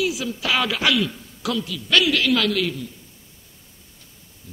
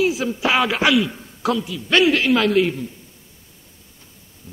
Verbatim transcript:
diesem Tage an kommt die Wende in mein Leben.